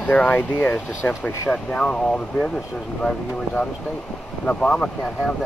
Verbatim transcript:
Their idea is to simply shut down all the businesses and drive the humans out of state. And Obama can't have that.